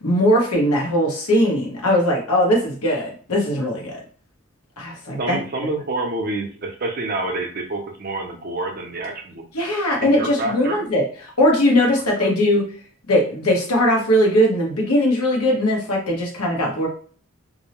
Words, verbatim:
morphing that whole scene. I was like, oh, this is good. This is really good. I was like, some, some of the horror movies, especially nowadays, they focus more on the gore than the actual. Yeah, and it just ruins it. Or do you notice that they do, they, they start off really good and the beginning's really good and then it's like they just kind of got bored.